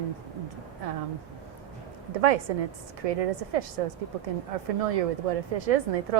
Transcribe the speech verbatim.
um, device, and it's created as a fish. So as people can are familiar with what a fish is, and they throw